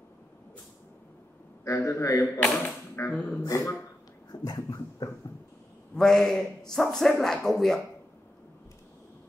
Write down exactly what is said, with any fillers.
À, thưa thầy em có đang ừ. vướng mắc. Về sắp xếp lại công việc,